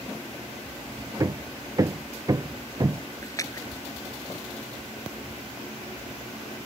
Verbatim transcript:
(no speech)